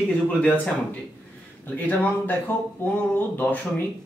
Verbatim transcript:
ঠিক আছে উপরে দেওয়া আছে এমনটি। তাহলে এটার মান দেখো পনেরো দশমিক